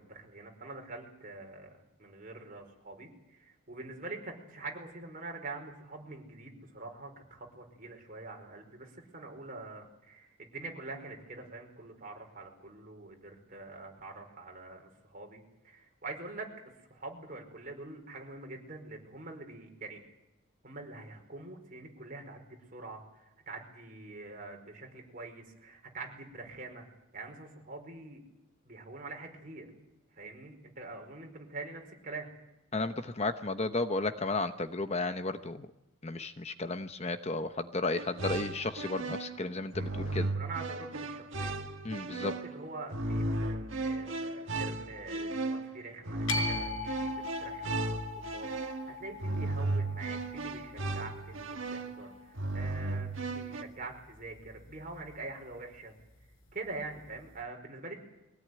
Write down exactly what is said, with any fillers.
دخلت هنا، فانا دخلت من غير صحابي، وبالنسبه لي كانت حاجه بسيطه ان انا ارجع اعمل صحاب من جديد. بصراحه كانت خطوه تقيله شويه على قلبي، بس في سنه اولى الدنيا كلها كانت كده فاهم، كله اتعرف على كله وقدرت اتعرف على ناس صحابي. وعايز اقول لك الصحاب بتوع الكليه دول حاجه مهمه جدا، لان هم اللي بي يعني هم اللي هيحكموا سنين الكليه. هتعدي بسرعه، هتعدي بشكل كويس، هتعدي برخامه. يعني مثلا صحابي بيهونوا عليا حاجات كتير فاهمني، انت اظن انت متهيألي نفس الكلام. انا متفق معاك في الموضوع ده، وبقول لك كمان عن تجربه يعني برضو. انا مش مش كلام سمعته او حد راي حد رايي الشخصي برضو نفس الكلام زي ما انت بتقول كده. بناء على تجربتي الشخصيه امم بالظبط. بالظبط، اللي هو في مثلا ترم وقت فيه رخمه، هتلاقي في اللي بيهون معاك، في اللي بيشجعك، في اللي بيحضر، آه، في اللي بيشجعك تذاكر، بيهون عليك اي حاجه وحشه كده يعني فاهم. آه، بالنسبه لي